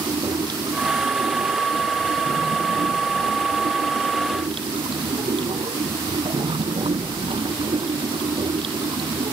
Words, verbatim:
(no speech)